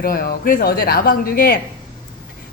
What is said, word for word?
들어요. 그래서 어제 라방 중에